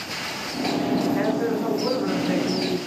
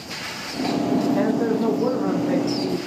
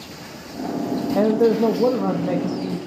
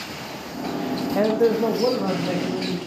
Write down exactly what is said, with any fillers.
And there's no wood around the place.